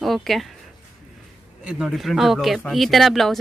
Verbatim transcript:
Okay ಇದು ನೋಡಿ printed blouse. Okay, ಈ ತರ ಬ್ಲೌಸ್